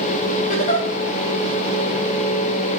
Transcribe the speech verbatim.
(no speech)